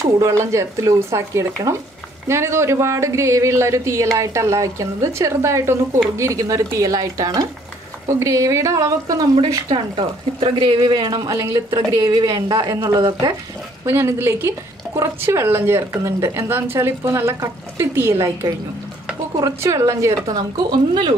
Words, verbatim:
ചൂടുവെള്ളം ചേർത്ത് ലൂസാക്കി എടുക്കണം. ഞാനിത് ഒരുപാട് ഗ്രേവി ഉള്ള ഒരു തീയലായിട്ടല്ല വയ്ക്കുന്നത്, ചെറുതായിട്ടൊന്ന് കുറുകിയിരിക്കുന്ന ഒരു തീയലായിട്ടാണ്. അപ്പോൾ ഗ്രേവിയുടെ അളവൊക്കെ നമ്മുടെ ഇഷ്ടമാണ് കേട്ടോ. ഇത്ര ഗ്രേവി വേണം അല്ലെങ്കിൽ ഇത്ര ഗ്രേവി വേണ്ട എന്നുള്ളതൊക്കെ. അപ്പോൾ ഞാനിതിലേക്ക് കുറച്ച് വെള്ളം ചേർക്കുന്നുണ്ട്. എന്താണെന്ന് വെച്ചാൽ ഇപ്പോൾ നല്ല കട്ടി തീയലായി കഴിഞ്ഞു. അപ്പോൾ കുറച്ച് വെള്ളം ചേർത്ത് നമുക്ക് ഒന്ന്